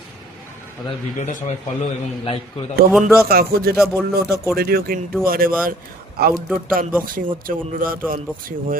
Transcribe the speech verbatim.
ভিডিওটা সবাই ফলো এবং লাইক করে দাও। তো বন্ধুরা কাকু যেটা বললো ওটা করে দিও কিন্তু। আর এবার আউটডোরটা আনবক্সিং হচ্ছে বন্ধুরা, তো আনবক্সিং হয়ে